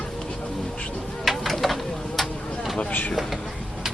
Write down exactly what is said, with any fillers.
Отлично. Вообще.